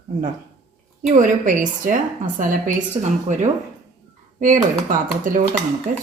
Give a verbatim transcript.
ഉണ്ടോ? ഈ ഒരു പേസ്റ്റ് മസാല പേസ്റ്റ് നമുക്കൊരു വേറൊരു പാത്രത്തിലോട്ട് നമുക്ക്